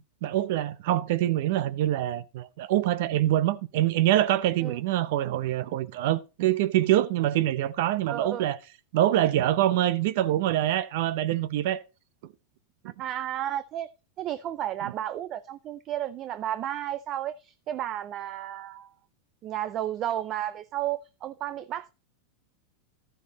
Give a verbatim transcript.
Bạn Út là không, cây Thiên Nguyễn là hình như là là, là Út hết, em quên mất, em em nhớ là có cây Thiên Ừ. Nguyễn ờ, hồi hồi hồi cỡ cái cái phim trước, nhưng mà phim này thì không có. Nhưng mà bà Ờ Út ờ. là bà Út là vợ của ông ờ, Victor Vũ ngoài đời á, ờ, bà Đinh Ngọc Diệp á. À, à, à, thế thế thì không phải là bà út ở trong phim kia được, như là bà ba hay sao ấy, cái bà mà nhà giàu giàu mà về sau ông Quan bị bắt